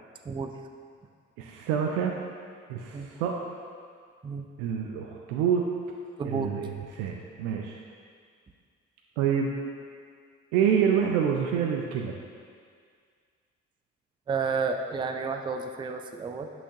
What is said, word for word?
السمكة الصقر الأخطبوط اخطبوط. الإنسان. ماشي. طيب إيه هي الوحدة الوظيفية للكلى؟ آه يعني واحدة وظيفية بس الأول.